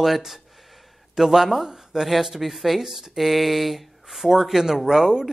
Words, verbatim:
it dilemma that has to be faced, a fork in the road.